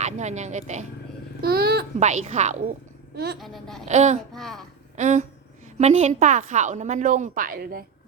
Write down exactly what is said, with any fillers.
อันยังเออแต่ใบเขาเออเออมันเห็นป่าเขานะมันลงไปเลย